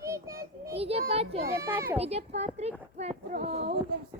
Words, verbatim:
Idzie Pacio. Idzie Pacio. Idzie Patryk Petrow.